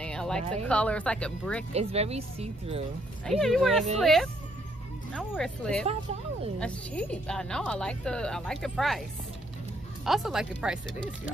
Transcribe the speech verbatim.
I like right? the color. It's like a brick. It's very see-through. Yeah, you, you wear a slip. I wear a slip. It's five dollars. That's cheap. I know. I like the. I like the price. I also like the price of this, y'all.